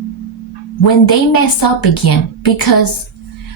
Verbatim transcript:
when they mess up again, because